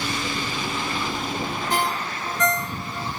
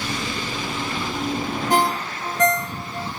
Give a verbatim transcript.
(no speech)